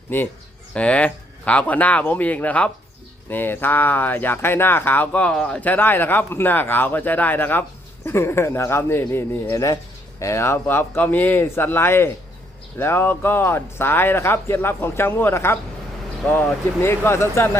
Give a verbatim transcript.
นี่เอ๋ขาวกว่าหน้าผมอีกนะครับนี่ถ้าอยากให้หน้าขาวก็ใช้ได้นะครับหน้าขาวก็ใช้ได้นะครับ นะครับนี่นี่นี่เห็นไหมเห็นครับก็มีสันไลแล้วก็สายนะครับเคล็ดลับของช่างมั่วนะครับก็คลิปนี้ก็สั้นๆนะ